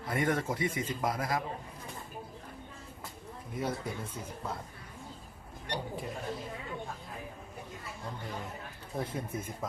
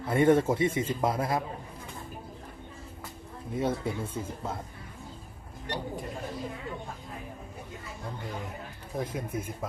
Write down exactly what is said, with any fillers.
อันนี้เราจะกดที่สี่สิบบาทนะครับอันนี้ก็จะเปลี่ยนเป็นสี่สิบบาทโอเคพร้อมเพย์ก็ขึ้นสี่สิบบาท